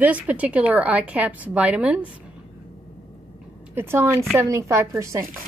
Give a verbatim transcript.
This particular iCaps Vitamins, it's on seventy-five percent